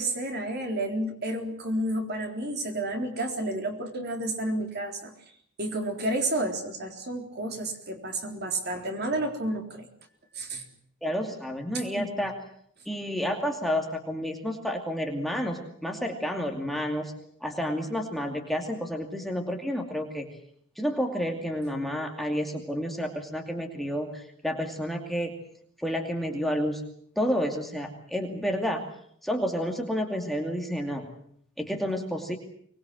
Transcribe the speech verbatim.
ser a él, él era un- como un hijo para mí, se quedaba en mi casa, le di la oportunidad de estar en mi casa y como quiera hizo eso, o sea, son cosas que pasan bastante, más de lo que uno cree. Ya lo sabes, ¿no? Y hasta, y ha pasado hasta con mismos, pa- con hermanos más cercanos, hermanos, hasta las mismas madres que hacen cosas que tú dices, no, porque yo no creo que, yo no puedo creer que mi mamá haría eso por mí, o sea, la persona que me crió, la persona que fue la que me dio a luz, todo eso, o sea, es verdad, son cosas que uno se pone a pensar y uno dice, no, es que esto no es posible.